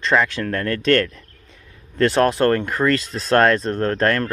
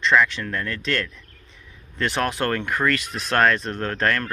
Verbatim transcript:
traction than it did. This also increased the size of the diameter